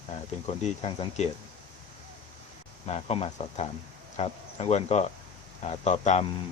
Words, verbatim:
เป็นคนที่ช่างสังเกตมาเข้ามาสอบถามครับช่างอ้วนก็ตอบตาม